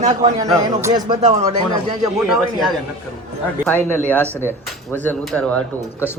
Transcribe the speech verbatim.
નાખવાની અને એનો ફેસ બતાવવાનો એટલે એના જે જે ફોટા હોય ને ફાઇનલી આશરે વજન ઉતારવા આટું